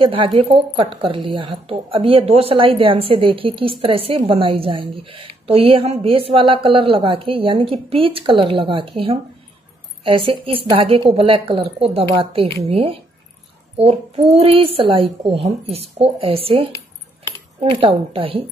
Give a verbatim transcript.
ये धागे को कट कर लिया है। तो अब ये दो सिलाई ध्यान से देखिए किस तरह से बनाई जाएंगी। तो ये हम बेस वाला कलर लगा के यानी कि पीच कलर लगा के हम ऐसे इस धागे को ब्लैक कलर को दबाते हुए और पूरी सिलाई को हम इसको ऐसे उल्टा उल्टा ही